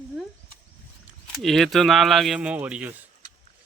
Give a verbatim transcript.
એ તો ના લાગે એમાં વળ્યો